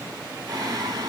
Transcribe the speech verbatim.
(no speech)